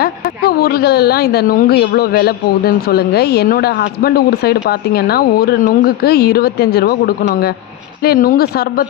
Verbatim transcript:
ஊர்களெல்லாம் இந்த நுங்கு எவ்வளோ விலை போகுதுன்னு சொல்லுங்கள். என்னோடய ஹஸ்பண்ட் ஊர் சைடு பார்த்தீங்கன்னா ஒரு நுங்குக்கு இருபத்தஞ்சி ரூபா கொடுக்கணுங்க. இல்லை நுங்கு சர்பத்